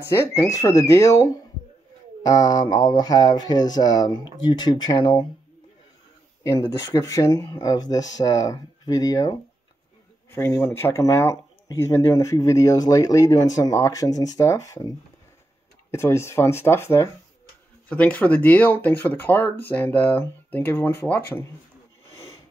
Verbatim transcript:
That's it. Thanks for the deal. Um, I'll have his um, YouTube channel in the description of this uh, video for anyone to check him out. He's been doing a few videos lately, doing some auctions and stuff, and it's always fun stuff there. So thanks for the deal, thanks for the cards, and uh, thank everyone for watching.